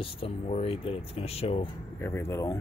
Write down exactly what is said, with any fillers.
Just I'm worried that it's going to show every little